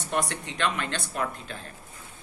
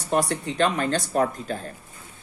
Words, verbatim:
Cosec theta minus cot theta है।